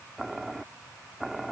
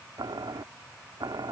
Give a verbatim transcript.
(no speech)